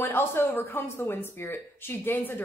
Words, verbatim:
When Elsa overcomes the wind spirit, she gains a